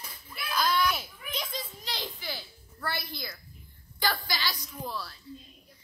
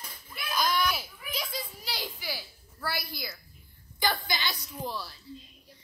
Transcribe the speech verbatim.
Uh, this is Nathan, right here. The fast one.